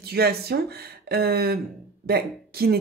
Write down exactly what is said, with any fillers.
situation euh, ben, qui n'est